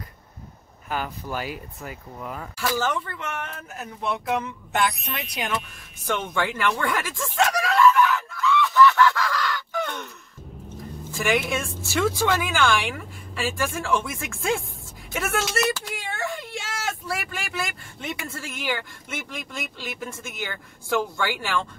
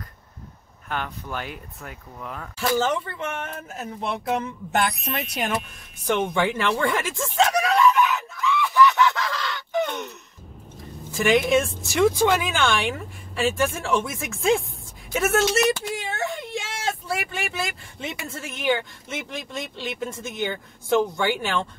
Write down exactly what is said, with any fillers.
half light. It's like, what? Hello everyone and welcome back to my channel. So right now we're headed to seven eleven. Today is two twenty-nine and it doesn't always exist. It is a leap year. Yes, leap, leap, leap, leap into the year. Leap, leap, leap, leap into the year. So right now